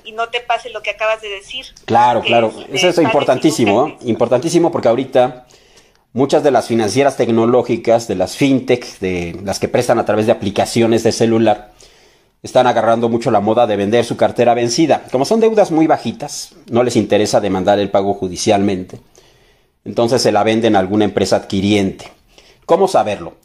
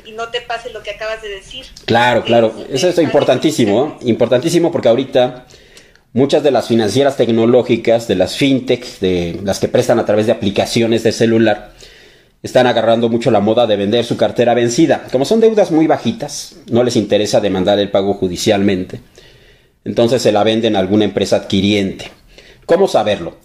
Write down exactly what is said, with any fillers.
y no te pase lo que acabas de decir. Claro, claro, eh, eso es importantísimo, ¿eh? Importantísimo porque ahorita muchas de las financieras tecnológicas, de las fintechs, de las que prestan a través de aplicaciones de celular, están agarrando mucho la moda de vender su cartera vencida. Como son deudas muy bajitas, no les interesa demandar el pago judicialmente. Entonces se la venden a alguna empresa adquiriente. ¿Cómo saberlo?